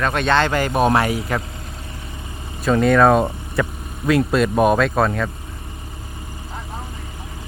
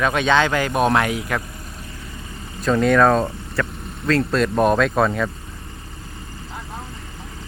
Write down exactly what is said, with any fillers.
เราก็ย้ายไปบ่อใหม่อีกครับช่วงนี้เราจะวิ่งเปิดบ่อไว้ก่อนครับ